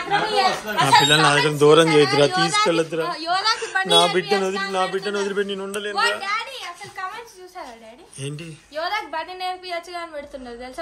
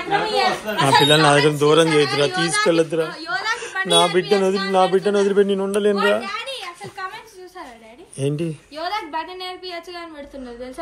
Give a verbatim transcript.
నా పిల్లలు నా దగ్గర దూరం చేయదురా, తీసుకెళ్ళదురా. నా బిడ్డను వదిలి నా బిడ్డను వదిలిపెట్టి నేను ఉండలేనురా. ఏంటి